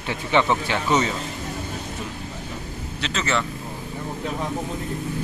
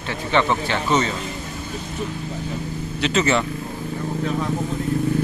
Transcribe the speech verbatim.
Ada juga bok jago ya. Jeduk ya.